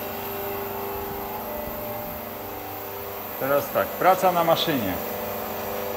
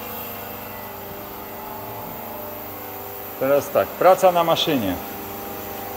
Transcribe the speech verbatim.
Teraz tak, praca na maszynie.